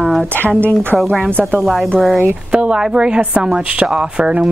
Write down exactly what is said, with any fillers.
uh, attending programs at the library. The library has so much to offer, no